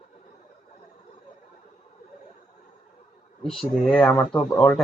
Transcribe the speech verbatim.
ইস রে, আমার তো অল